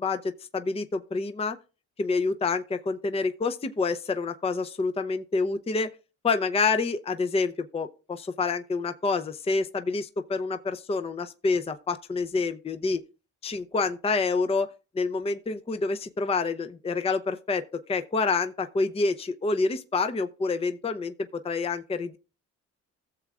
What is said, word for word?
budget stabilito prima, che mi aiuta anche a contenere i costi, può essere una cosa assolutamente utile. Poi magari, ad esempio, può posso fare anche una cosa: se stabilisco per una persona una spesa, faccio un esempio, di cinquanta euro, nel momento in cui dovessi trovare il il regalo perfetto che è quaranta, quei dieci o li risparmio oppure eventualmente potrei anche ri